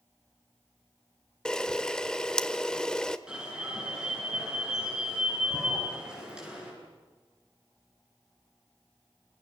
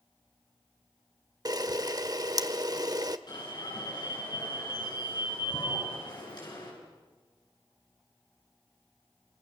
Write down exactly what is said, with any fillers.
(no speech)